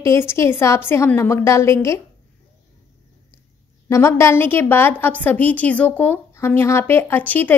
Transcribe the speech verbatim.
Test के हिसाब से हम नमक डाल देंगे। नमक डालने के बाद अब सभी चीज़ों को हम यहाँ पे अच्छी